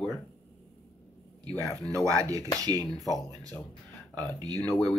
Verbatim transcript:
her? You have no idea because she ain't been following. So uh, do you know where we